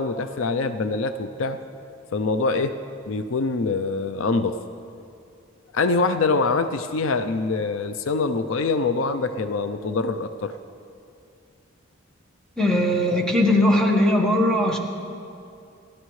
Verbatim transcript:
وتقفل عليها ببانلات وبتاع، فالموضوع ايه بيكون انضف. انهي واحده لو ما عملتش فيها الصيانه الوقائيه الموضوع عندك هيبقى متضرر اكتر؟ آه، اكيد اللوحه اللي هي بره، عشان